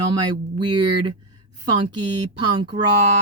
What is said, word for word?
all my weird, funky punk rock.